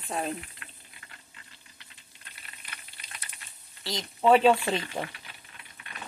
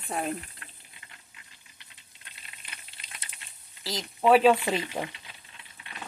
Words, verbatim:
saben. Y pollo frito.